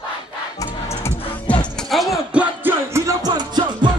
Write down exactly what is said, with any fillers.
I want bad girl in a bunch of